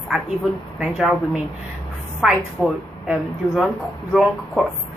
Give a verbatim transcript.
and even Nigerian women fight for um, the wrong wrong cause.